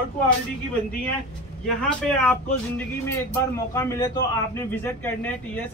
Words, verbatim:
Quality की बनती हैं। यहाँ पे आपको जिंदगी में एक बार मौका मिले तो आपने विजिट करने टी एस